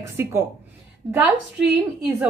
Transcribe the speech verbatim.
Mexico. Gulf Stream is a